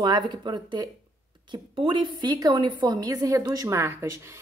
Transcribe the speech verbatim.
Suave que, prote... que purifica, uniformiza e reduz marcas.